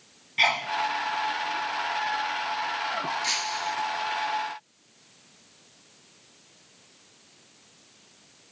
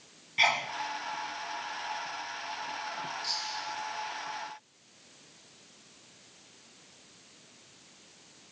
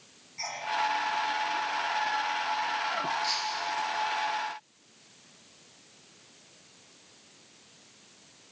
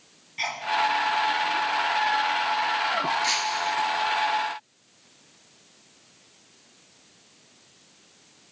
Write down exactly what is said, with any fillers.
(no speech)